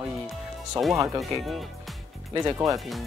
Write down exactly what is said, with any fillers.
可以數下究竟呢隻歌入邊